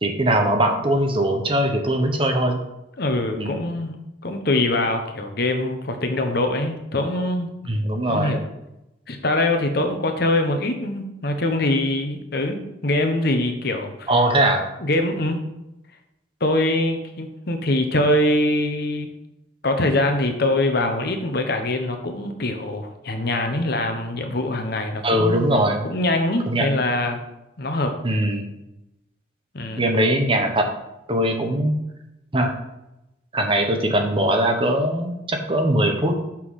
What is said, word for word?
Chỉ khi nào mà bạn tôi rủ chơi thì tôi mới chơi thôi. Ừ, Ừ, cũng cũng tùy vào kiểu game có tính đồng đội ấy. Tôi cũng ừ, đúng có rồi. thể Stardew thì tôi cũng có chơi một ít. Nói chung thì ừ, game thì kiểu Ồ thế à? game ừ, tôi thì chơi có thời gian thì tôi vào một ít, với cả game nó cũng kiểu nhàn nhàn ấy, làm nhiệm vụ hàng ngày nó Ừ đúng cũng rồi, cũng nhanh ấy, công nên nhận. là nó hợp. Ừ, Ừ. game đấy nhàn thật. Tôi cũng ha, hàng ngày tôi chỉ cần bỏ ra cỡ chắc cỡ mười phút